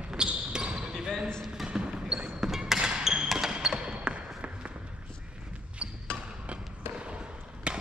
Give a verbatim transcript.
Defense.